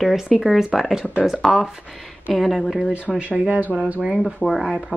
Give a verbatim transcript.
sneakers, but I took those off and I literally just want to show you guys what I was wearing before I probably